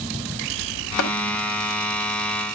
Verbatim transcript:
(no speech)